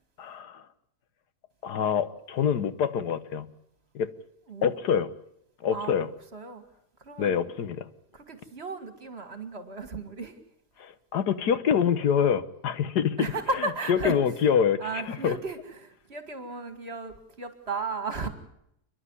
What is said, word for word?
아, 저는 못 봤던 것 같아요. 이게 오. 없어요. 아, 없어요. 없어요? 네, 그러면 없습니다. 그렇게 귀여운 느낌은 아닌가 봐요, 동물이. 아, 또 귀엽게 보면 귀여워요. 아니, 귀엽게 보면 귀여워요. 아, 귀엽게, 귀엽게 보면 귀여, 귀엽다.